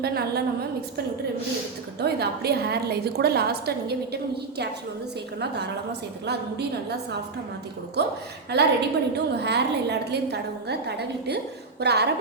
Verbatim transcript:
இப்போ நல்லா நம்ம மிக்ஸ் பண்ணிவிட்டு ரெண்டு எடுத்துக்கிட்டோம். இது அப்படியே ஹேரில் இது கூட லாஸ்ட்டாக நீங்கள் விட்டமின் இ கேப்சூல் வந்து சேர்க்கணும்னா தாராளமாக சேர்த்துக்கலாம். அது முடி நல்லா சாஃப்டாக மாற்றி கொடுக்கும். நல்லா ரெடி பண்ணிவிட்டு உங்கள் ஹேரில் எல்லா இடத்துலையும் தடவுங்க. தடவிட்டு ஒரு அரை